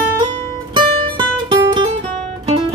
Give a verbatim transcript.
(no speech)